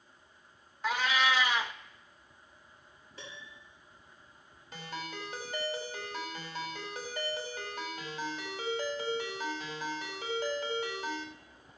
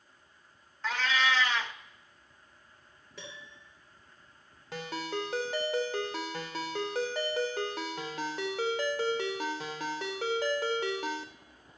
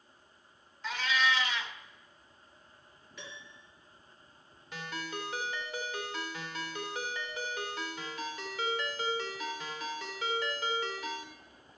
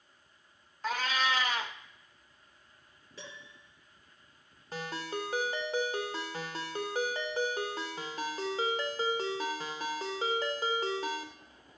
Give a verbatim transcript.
(no speech)